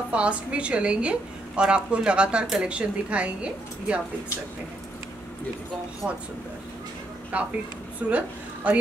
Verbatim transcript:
Fast में चलेंगे और आपको लगातार कलेक्शन दिखाएंगे। ये आप देख सकते हैं, बहुत सुंदर, काफी खूबसूरत। और